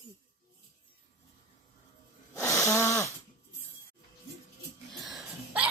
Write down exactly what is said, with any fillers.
Ah.